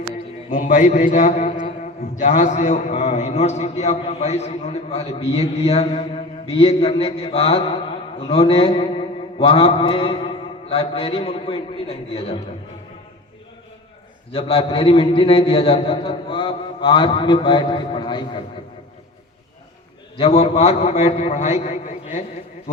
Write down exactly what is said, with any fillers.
मुंबई भेजा, जहाँ से यूनिवर्सिटी ऑफ मुंबई से उन्होंने पहले बीए किया। बीए करने के बाद उन्होंने वहाँ पे लाइब्रेरी में उनको एंट्री नहीं दिया जाता। जब लाइब्रेरी में एंट्री नहीं दिया जाता था तो वह पार्क में बैठ के पढ़ाई करते थे। जब वह पार्क में बैठ के पढ़ाई करते थे